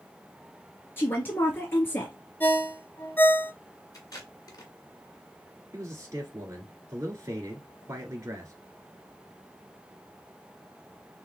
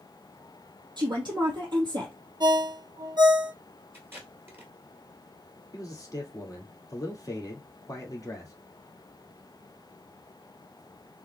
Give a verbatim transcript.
She went to Martha and said, She was a stiff woman, a little faded, quietly dressed.